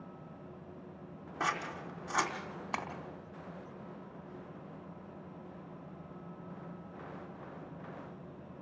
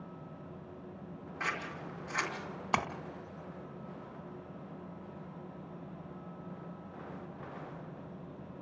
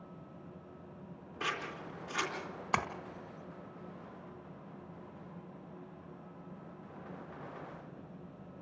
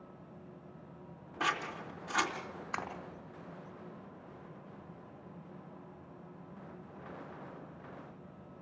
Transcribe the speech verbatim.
(no speech)